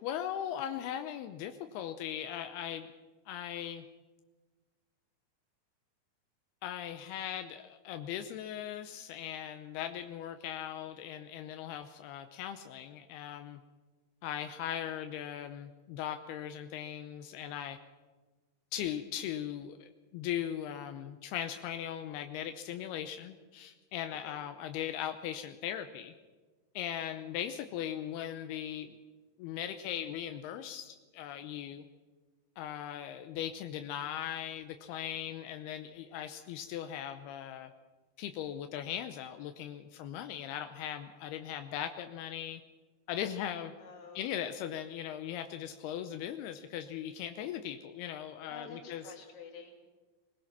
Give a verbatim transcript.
Well, I'm having difficulty. I I I I had a business and that didn't work out in, in mental health uh, counseling. Um, I hired um, doctors and things, and I to to do um, transcranial magnetic stimulation, and uh, I did outpatient therapy. And basically, when the Medicaid reimbursed uh, you, uh, they can deny the claim, and then y- I s- you still have uh, people with their hands out looking for money, and I don't have I didn't have backup money, I didn't have any of that. So then you know you have to just close the business because you you can't pay the people, you know, uh, Oh, that's because frustrating.